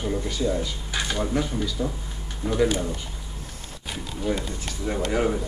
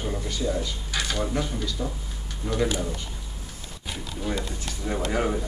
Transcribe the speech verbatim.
o lo que sea eso. O al, ¿no has visto? No ves la dos. Sí, no voy a hacer chistes de agua, ya lo verás.